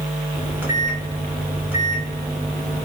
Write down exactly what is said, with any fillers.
(no speech)